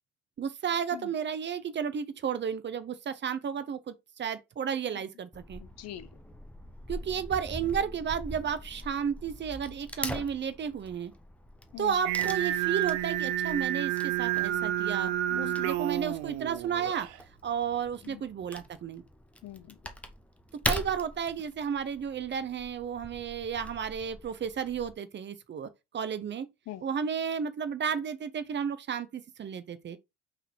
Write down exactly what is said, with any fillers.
गुस्सा आएगा तो हुँ, मेरा ये है कि चलो ठीक है छोड़ दो इनको, जब गुस्सा शांत होगा तो वो खुद शायद थोड़ा रियलाइज़ कर सकें। जी। क्योंकि एक बार एंगर के बाद जब आप शांति से अगर एक कमरे में लेटे हुए हैं, तो हुँ, आपको ये फ़ील होता है कि अच्छा मैंने इसके साथ ऐसा किया, उस देखो मैंने उसको इतना सुनाया और उसने कुछ बोला तक नहीं। हुँ, तो कई बार होता है कि जैसे हमारे जो एल्डर हैं वो हमें या हमारे प्रोफ़ेसर ही होते थे स्कू कॉलेज में, हुँ, वो हमें मतलब डाँट देते थे, फिर हम लोग शांति से सुन लेते थे।